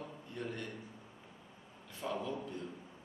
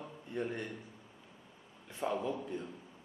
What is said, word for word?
Ia le e wha awau pia.